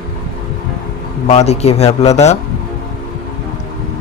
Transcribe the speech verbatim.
বাঁদিকে ভ্যাবলাদা,